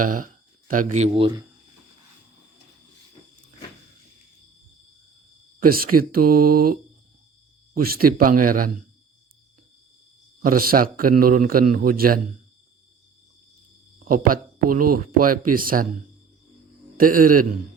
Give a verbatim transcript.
tagiwur. Geus kitu Gusti Pangeran ngeresakeun nurunkeun hujan opat puluh poe pisan teu eureun